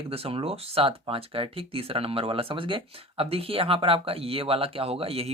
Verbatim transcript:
एक दशमलव सात पाँच का है। ठीक, तीसरा नंबर वाला समझ गए। अब देखिए यहाँ पर आपका ये वाला क्या होगा, यही